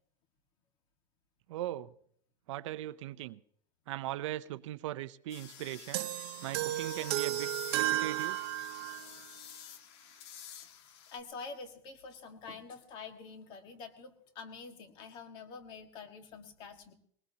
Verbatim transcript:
Oh, what are you thinking? I'm always looking for recipe inspiration. My cooking can be a bit repetitive. I saw a recipe for some kind of Thai green curry that looked amazing. I have never made curry from scratch before.